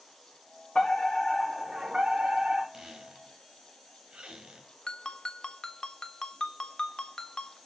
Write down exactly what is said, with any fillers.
(no speech)